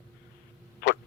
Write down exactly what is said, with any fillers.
put